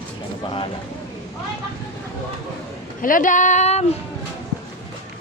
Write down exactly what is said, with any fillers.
Siya na bahala. Hello, Dam!